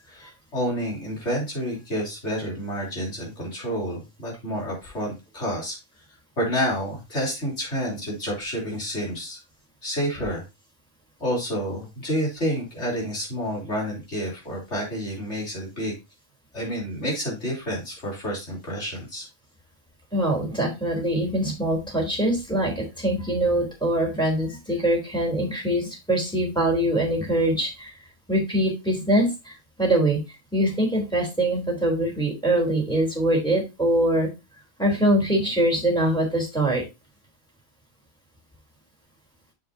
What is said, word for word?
Owning inventory gives better margins and control, but more upfront costs. For now, testing trends with dropshipping seems safer. Also, do you think adding a small branded gift or packaging makes a big, I mean, makes a difference for first impressions? Well, definitely, even small touches like a thank you note or a branded sticker can increase perceived value and encourage repeat business. By the way, do you think investing in photography early is worth it, or are film pictures enough at the start?